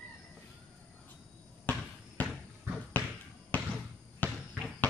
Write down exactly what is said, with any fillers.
(no speech)